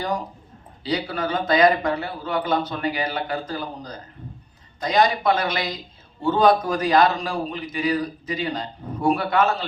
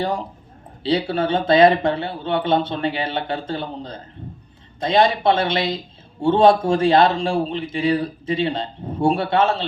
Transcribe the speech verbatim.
இயக்குநர்களும் தயாரிப்பாளர்களையும் உருவாக்கலாம்னு சொன்னீங்க. எல்லா கருத்துக்களும் உண்டு. தயாரிப்பாளர்களை உருவாக்குவது யாருன்னு உங்களுக்கு தெரியுது தெரியுண்ணே. உங்கள் காலங்கள்